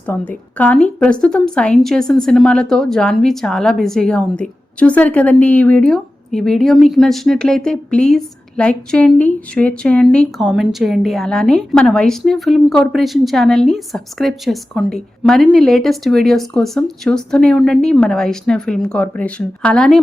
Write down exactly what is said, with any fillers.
వస్తుంది. కానీ ప్రస్తుతం సైన్ చేసిన సినిమాలతో జాన్వి చాలా బిజీగా ఉంది. చూసారు కదండి ఈ వీడియో. ఈ వీడియో మీకు నచ్చినట్లయితే ప్లీజ్ లైక్ చేయండి, షేర్ చేయండి, కామెంట్ చేయండి. అలానే మన వైష్ణవి ఫిల్మ్ కార్పొరేషన్ ఛానల్ని సబ్స్క్రైబ్ చేసుకోండి. మరిన్ని లేటెస్ట్ వీడియోస్ కోసం చూస్తూనే ఉండండి మన వైష్ణవి ఫిల్మ్ కార్పొరేషన్. అలానే